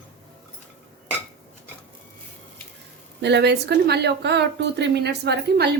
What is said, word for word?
ఇలా వేసుకొని మళ్ళీ ఒక టూ త్రీ మినిట్స్ వరకు మళ్ళీ